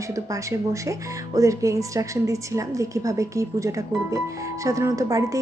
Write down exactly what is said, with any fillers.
শুধু পাশে বসে ওদেরকে ইনস্ট্রাকশন দিচ্ছিলাম যে কীভাবে কী পুজোটা করবে। সাধারণত বাড়িতে